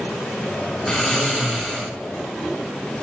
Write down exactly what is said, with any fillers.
(no speech)